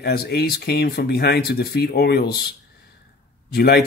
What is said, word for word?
as A's came from behind to defeat Orioles July